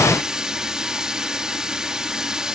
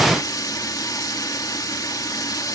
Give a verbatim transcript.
(no speech)